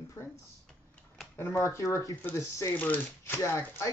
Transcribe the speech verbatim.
prints. And a marquee rookie for the Sabres, Jack